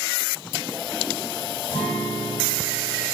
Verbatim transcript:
(no speech)